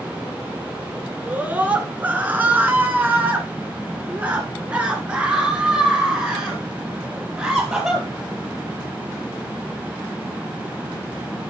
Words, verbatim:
(no speech)